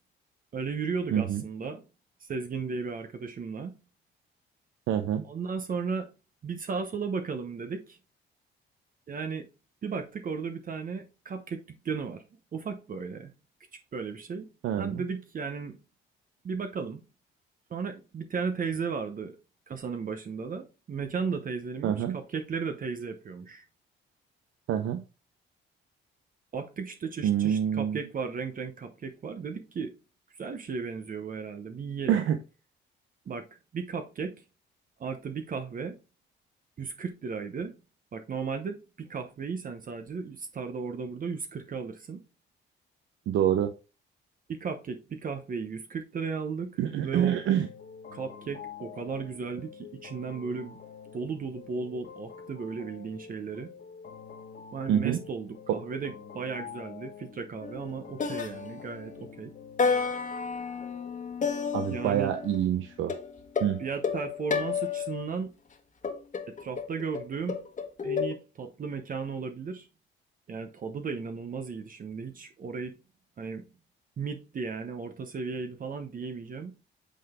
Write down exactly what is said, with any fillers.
Öyle Hı yürüyorduk hı. aslında. Sezgin diye bir arkadaşımla. Hı hı. Ondan sonra bir sağa sola bakalım dedik. Yani bir baktık orada bir tane cupcake dükkanı var. Ufak böyle. Küçük böyle bir şey. Ha Hı. dedik yani bir bakalım. Sonra bir tane teyze vardı kasanın başında da. Mekan da Hı teyzeninmiş. hı. Cupcake'leri de teyze yapıyormuş. Hı hı. Baktık işte çeşit çeşit Hmm. cupcake var. Renk renk cupcake var. Dedik ki güzel bir şeye benziyor bu herhalde. Bir yiyelim. Bak bir cupcake artı bir kahve yüz kırk liraydı. Bak normalde bir kahveyi sen sadece Star'da orada burada yüz kırka alırsın. Doğru. Bir cupcake bir kahveyi yüz kırk liraya aldık ve o cupcake o kadar güzeldi ki içinden böyle dolu dolu bol bol aktı böyle bildiğin şeyleri. Yani Hı hı. mest olduk. O- Kahve de bayağı güzeldi. Filtre kahve ama okey yani gayet okey. Abi Yani bayağı iyiymiş o. Hı. fiyat performans açısından etrafta gördüğüm en iyi tatlı mekanı olabilir. Yani tadı da inanılmaz iyiydi şimdi. Hiç orayı hani middi yani orta seviyeydi falan diyemeyeceğim.